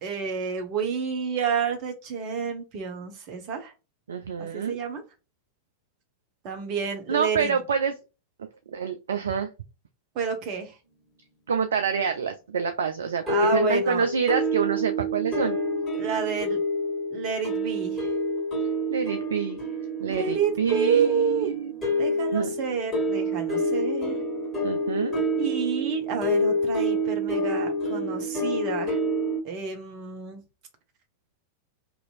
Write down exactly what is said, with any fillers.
Eh, We Are the Champions, ¿esa? ¿Así se Ujú. llama? También No, Let pero It, puedes, el- ajá, ¿puedo qué? como tararearlas, te la paso, o sea, porque Ah, sean tan bueno, conocidas que uno sepa cuáles son. la del Let It Be. Let it be, let Let it it be. be, déjalo Ujú, ser, déjalo ser. ujú. Y, a ver, otra hiper mega conocida. Em,